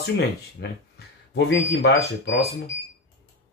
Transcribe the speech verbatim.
facilmente, né? Vou vir aqui embaixo, próximo.